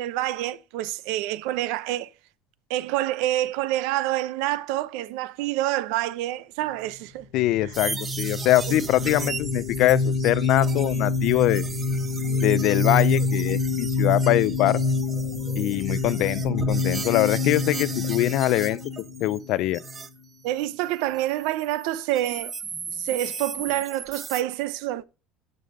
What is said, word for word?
del Valle, pues eh, he, colega, he, he, col, he colegado el nato, que es nacido, el Valle, ¿sabes? Sí, exacto, sí. O sea, sí, prácticamente significa eso, ser nato, nativo de, de, del Valle, que es mi ciudad, Valledupar. Y muy contento, muy contento. La verdad es que yo sé que si tú vienes al evento, pues te gustaría. He visto que también el vallenato se, se es popular en otros países sudamericanos.